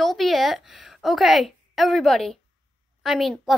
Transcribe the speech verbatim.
You'll be it. Okay, everybody. I mean, love.